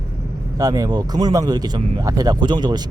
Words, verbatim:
그 다음에 뭐 그물망도 이렇게 좀 앞에다 고정적으로